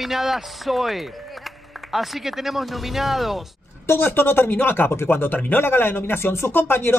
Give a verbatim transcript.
Nominada Zoe. Así que tenemos nominados. Todo esto no terminó acá, porque cuando terminó la gala de nominación, sus compañeros